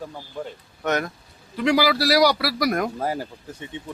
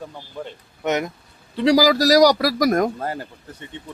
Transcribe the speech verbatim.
Number आहे. होय ना. तुम्ही मला वाटतं लय वापरत पण नाही. नाही नाही फक्त सिटी